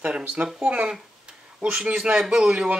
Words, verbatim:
старым знакомым. Уж не знаю, был ли он